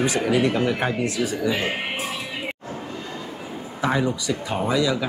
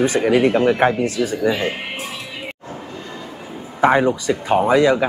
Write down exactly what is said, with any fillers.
小食啊，呢啲咁嘅街邊小食咧係大陸食堂喺有間